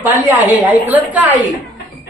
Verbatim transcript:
आहे ऐकलं का आई?